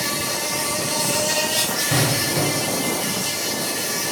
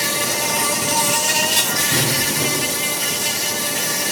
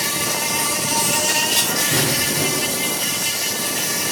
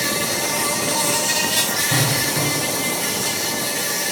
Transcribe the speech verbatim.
(no speech)